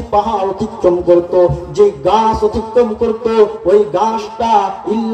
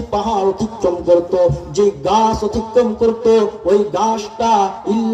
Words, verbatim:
পাহাড় অতিক্রম করত, যে গাছ অতিক্রম করত ওই গাছটা